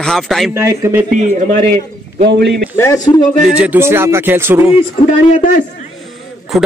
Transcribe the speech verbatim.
Half time नायक committee हमारे गोवली में match शुरू हो गया। दूसरे आपका खेल शुरू। खुडानिया दस